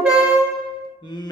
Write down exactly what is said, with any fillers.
(no speech)